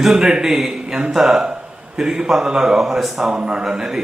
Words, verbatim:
మిథున్ రెడ్డి ఎంత పిరికి పందలా వ్యవహరిస్తా ఉన్నాడు అనేది